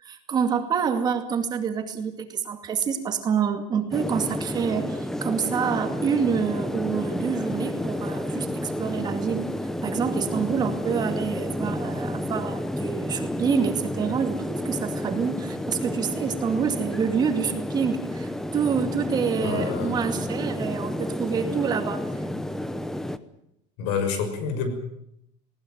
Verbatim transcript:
Quand on va pas avoir comme ça des activités qui sont précises parce qu'on on peut consacrer comme ça une ou deux journées pour, heu, juste explorer la ville. Par exemple, Istanbul, on peut aller voir, heu, faire du shopping et cetera. Je trouve que ça sera bien parce que tu sais, Istanbul, c'est le lieu du shopping. Tout tout est moins cher et on peut trouver tout là-bas. Bah, le shopping,